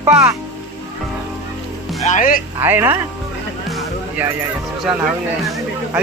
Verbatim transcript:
Pa. आहे आहे ना या या या सुशांत हावे